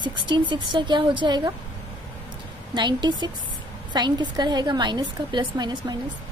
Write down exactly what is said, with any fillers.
sixteen six का क्या हो जाएगा नाइन्टी सिक्स, साइन किसका रहेगा माइनस का, प्लस माइनस माइनस